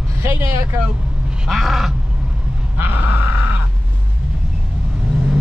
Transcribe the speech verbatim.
Geen airco. Ah! Ah!